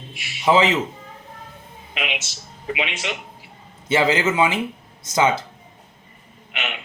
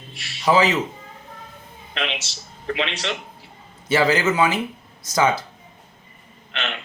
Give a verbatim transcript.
How are you? Uh, good morning, sir. Yeah, very good morning. Start. Uh,